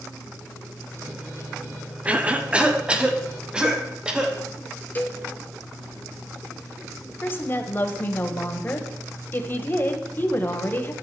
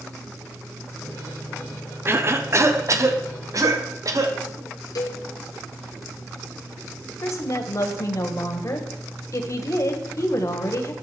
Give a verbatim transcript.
Person Ed loves me no longer. If he did, he would already have